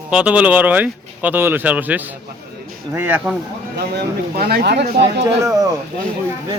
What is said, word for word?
কত বলো বড় ভাই, কত বলো সর্বশেষ ভাই? এখন